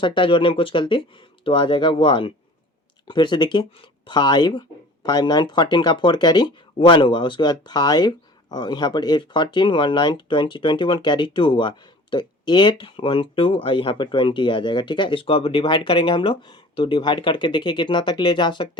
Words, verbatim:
सकता है जोड़ने में कुछ गलती, तो आ जाएगा वन। फिर से देखिए फाइव फाइव नाइन फोर्टीन का फोर कैरी वन हुआ, उसके बाद फाइव और यहाँ पर eight fourteen one nine twenty twenty one carry to हुआ, तो एट वन टू और यहाँ पर ट्वेंटी आ जाएगा। ठीक है, इसको अब डिवाइड करेंगे हम लोग, तो डिवाइड करके देखिए कितना तक ले जा सकते हैं।